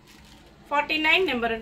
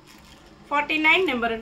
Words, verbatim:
forty-nine number